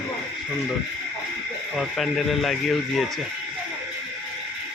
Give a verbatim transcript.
সুন্দর, আর প্যান্ডেলে লাগিয়েও দিয়েছে।